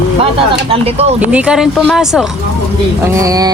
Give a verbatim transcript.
Bata sakit ang likod. Hindi ka rin pumasok. Eh,